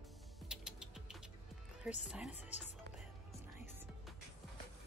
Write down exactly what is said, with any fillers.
Hurts the sinuses just a little bit. It's nice.